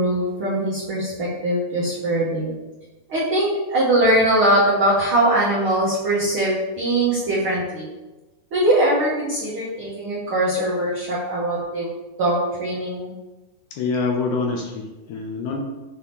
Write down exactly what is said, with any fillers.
world from his perspective just for a day. I think I'd learn a lot about how animals perceive things differently. Would you ever consider taking a course or workshop about the dog training? Yeah, I would honestly. Uh, not